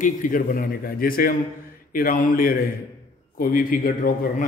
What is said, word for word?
एक फिगर बनाने का है। जैसे हम ये राउंड ले रहे हैं, कोई भी फिगर ड्रॉ करना